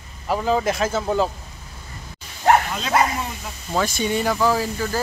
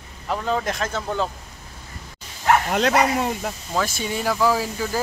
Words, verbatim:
আপোনালোকক দেখাই যাম বলক ভালে পাম মই মই চিনি নাপাওঁ কিন্তু